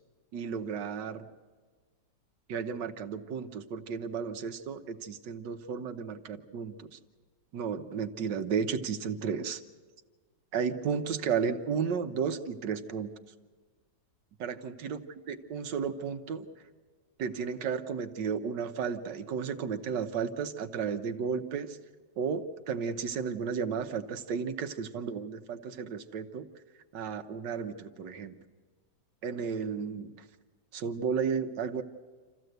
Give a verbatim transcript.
y lograr que vaya marcando puntos, porque en el baloncesto existen dos formas de marcar puntos. No, mentiras, de hecho existen tres. Hay puntos que valen uno, dos y tres puntos. Para que un tiro cuente un solo punto, te tienen que haber cometido una falta. ¿Y cómo se cometen las faltas? A través de golpes, o también existen algunas llamadas faltas técnicas, que es cuando vos le faltas el respeto a un árbitro, por ejemplo. En el softball hay algo